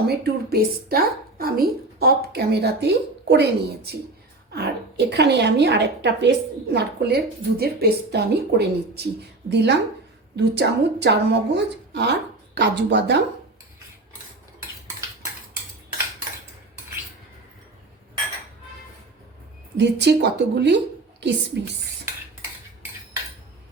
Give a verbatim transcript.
টমেটোর পেস্টটা আমি অফ ক্যামেরাতেই করে নিয়েছি। আর এখানে আমি আরেকটা পেস্ট নারকেলের দুধের পেস্টটা আমি করে নিচ্ছি। দিলাম দু চামচ চারমগজ আর কাজু বাদাম, দিচ্ছি কতগুলি কিশমিশ।